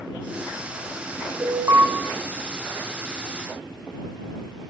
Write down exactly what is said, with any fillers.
(no speech)